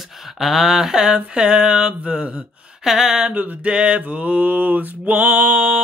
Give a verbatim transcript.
I have held the hand of the devil's wand.